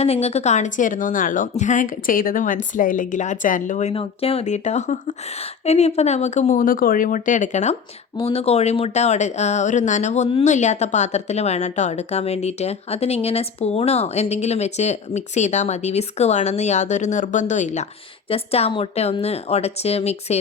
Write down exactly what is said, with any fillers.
നിങ്ങൾക്ക് കാണിച്ചു തരുന്നു എന്നാണല്ലോ ഞാൻ ചെയ്തത് മനസ്സിലായില്ലെങ്കിൽ ആ ചാനൽ പോയി നോക്കിയാൽ മതി കേട്ടോ. ഇനിയിപ്പോൾ നമുക്ക് മൂന്ന് കോഴിമുട്ട എടുക്കണം. മൂന്ന് കോഴിമുട്ട ഒരു നനവൊന്നും ഇല്ലാത്ത പാത്രത്തിൽ വേണം കേട്ടോ എടുക്കാൻ വേണ്ടിയിട്ട്. അതിനിങ്ങനെ സ്പൂണോ എന്തെങ്കിലും വെച്ച് മിക്സ് ചെയ്താൽ മതി. വിസ്ക് വേണമെന്ന് യാതൊരു നിർബന്ധവും ഇല്ല. ജസ്റ്റ് ആ മുട്ട ഒന്ന് ഉടച്ച് മിക്സ് ചെയ്ത്